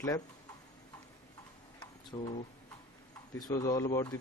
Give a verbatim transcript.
MATLAB. So this was all about the